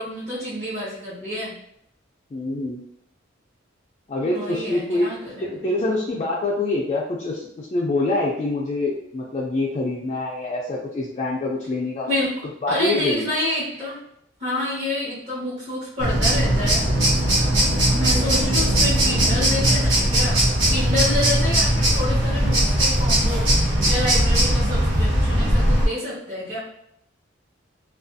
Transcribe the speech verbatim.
ਉਹਨੂੰ ਤਾਂ ਚਿੰਦੀਬਾਜ਼ੀ करती है। अगर उसने कोई ते- तेरे साथ उसकी बात बात हुई है क्या? कुछ उस, उसने बोला है कि मुझे मतलब ये खरीदना है या ऐसा कुछ इस ब्रांड का कुछ लेने का बिल्कुल, कुछ बात अरे हुई है तेरी? देखना ये एक तो, हाँ ये एक तो बुक्स वुक्स पढ़ता रहता है। मैं सोच रही हूँ उस पे किंडल दे देना क्या, किंडल दे देते या फिर थोड़े सारे बुक्स के कॉम्बो या लाइब्रेरी का सब्सक्रिप्शन ऐसा कुछ दे सकते हैं क्या?